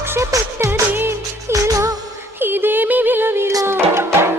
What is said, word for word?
పెట్టదే ఇలా ఇదేమి విలవిలా